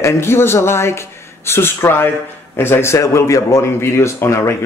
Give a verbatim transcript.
and give us a like, subscribe. As I said, we'll be uploading videos on a regular